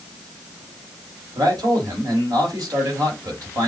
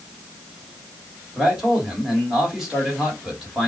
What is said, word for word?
But I told him, and off he started hotfoot to find